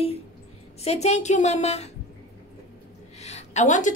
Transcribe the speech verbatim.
Say thank you, Mama. I want to